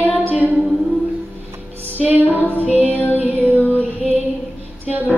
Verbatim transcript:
I do still feel you here till the